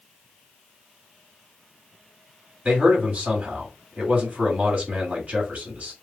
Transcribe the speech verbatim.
They heard of him somehow. It wasn't for a modest man like Jefferson to